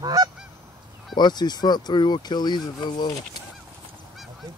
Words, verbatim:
Watch these front three. We'll kill these if they're low. Okay.